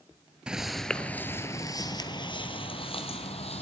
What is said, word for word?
(no speech)